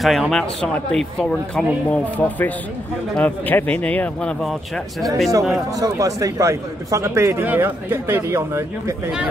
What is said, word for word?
Okay, I'm outside the Foreign Commonwealth Office. Uh, Kevin here, one of our chats, has been... Uh, sold by Steve Bray. In front of Beardy here. Get Beardy on there. Get Beardy on.